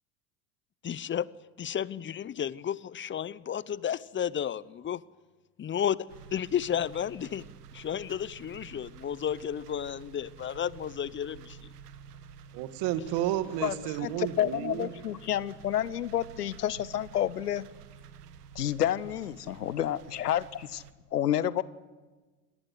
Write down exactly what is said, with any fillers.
دیشب دیشب اینجوری میکرد، میگفت شاهین با تو دست داد، میگفت نو میگه شهروندی. شاهین داده شروع شد مذاکره کننده، فقط مذاکره میشی. محسن تو مستر مون شوخی هم میکنن، این با دیتاش اصلا قابل دیدن نیست. هر کس اونر با